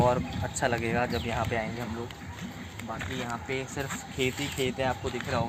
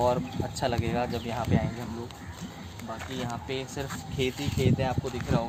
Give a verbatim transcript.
और अच्छा लगेगा जब यहाँ पे आएंगे हम लोग। बाकी यहाँ पे सिर्फ खेत ही खेत है, आपको दिख रहा होगा।